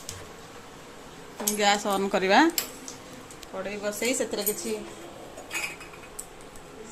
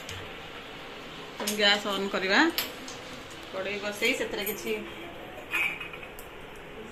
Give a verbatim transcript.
gas on करवा कड़ाई बसई से किसी